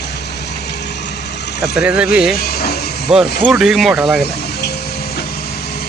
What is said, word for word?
कचऱ्याचा बी भरपूर ढीग मोठा लागला.